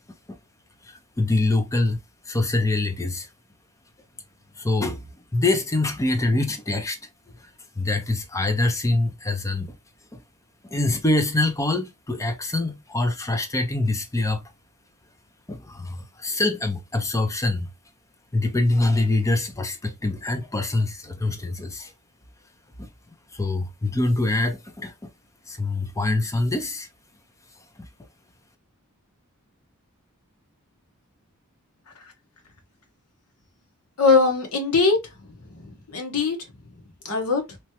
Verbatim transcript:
with the local social realities. So these themes create a rich text that is either seen as an inspirational call to action or frustrating display of self-absorption depending on the reader's perspective and personal circumstances. So do you want to add some points on this? Um, indeed, indeed, I would.